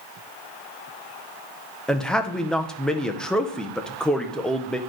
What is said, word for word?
And had we not many a trophy, but according to old